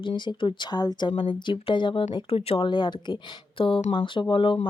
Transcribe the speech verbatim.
জিনিস একটু ঝাল চাই, মানে জিভটা যেমন একটু জ্বলে আর কি। তো মাংস বলো